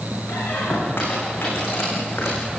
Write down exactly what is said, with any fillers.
(no speech)